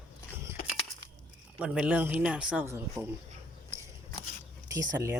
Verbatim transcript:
มันเป็นเรื่องที่น่าเศร้าสำหรับผมที่สัตว์เลี้ยง